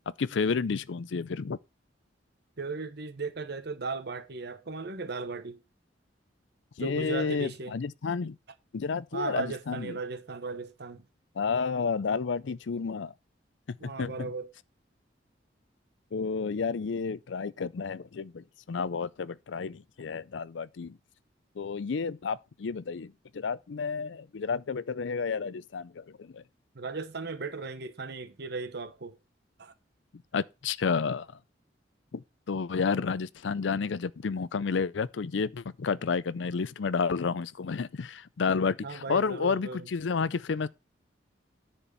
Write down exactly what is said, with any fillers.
आपकी favourite dish कौन सी है फिर? फेवरेट डिश देखा जाए तो दाल बाटी है। आपको मालूम है कि दाल बाटी जो गुजराती ये डिश है। राजस्थान, गुजरात की हाँ, या राजस्थान राजस्थानी, की? राजस्थान राजस्थान। हाँ, दाल बाटी चूरमा। हाँ बराबर। तो यार ये ट्राई करना है मुझे, बट सुना बहुत है बट ट्राई नहीं किया है दाल बाटी। तो ये आप ये बताइए, गुजरात में गुजरात का बेटर रहेगा या राजस्थान का बेटर रहेगा? राजस्थान में बेटर रहेंगे खाने की रही तो आपको। अच्छा, तो यार राजस्थान जाने का जब भी मौका मिलेगा तो ये पक्का ट्राई करना है, लिस्ट में डाल रहा हूँ इसको मैं। दाल बाटी। हाँ भाई और और भी जरूर कुछ जरूर। चीजें वहाँ की फेमस